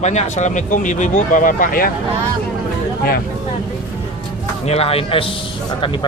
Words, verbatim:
Banyak. Assalamualaikum ibu-ibu, bapak-bapak ya. Ya. Inilah H N S akan dipakai.